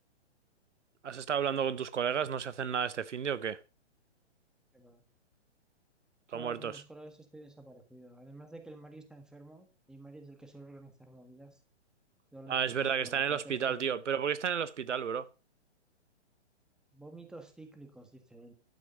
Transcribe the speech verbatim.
¿Has estado hablando con tus colegas? ¿No se hacen nada este finde o qué? Están muertos. Los colegas estoy desaparecido. Además de que el Mari está enfermo y Mari es el que suele organizar movidas. Ah, es verdad que está en el hospital, tío. ¿Pero por qué está en el hospital, bro? Vómitos cíclicos, dice él.